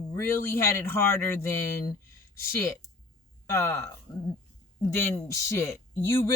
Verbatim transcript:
really had it harder than shit. Uh, than shit. You really